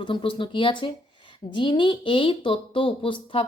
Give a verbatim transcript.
প্রথম প্রশ্ন কি আছে? যিনি এই তত্ত্ব উপস্থাপন